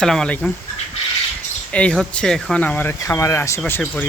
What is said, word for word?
আসসালামু আলাইকুম। এই হচ্ছে এখন আমার খামারের আশেপাশের পরিবেশ।